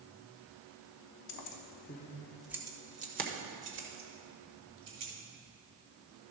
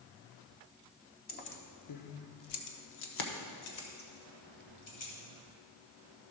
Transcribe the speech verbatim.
(no speech)